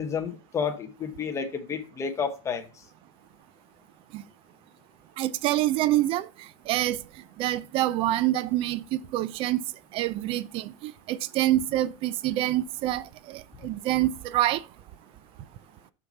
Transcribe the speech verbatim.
Some thought it could be like a bit Blake of times. Externalism, yes, that's the one that make you question everything. Extensive precedence, uh, extends, right?